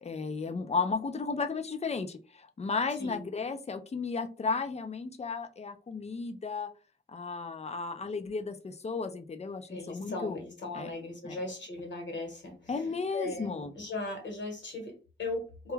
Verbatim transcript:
É, e é um é uma cultura completamente diferente. Mas na Sim. Grécia, o que me atrai realmente é a é a comida, a a alegria das pessoas, entendeu? Eu acho que eles são Eles são muito eles são é, alegres, eu é. já estive na Grécia. É Eh, mesmo? já, eu já estive eu